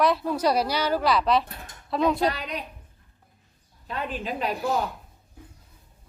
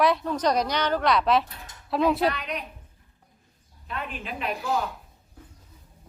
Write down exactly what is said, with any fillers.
ไปนุ่งเสื้อแขนยาวลูกหล่าไปทำนุ่งชุดใช้ดินทั้งใดก็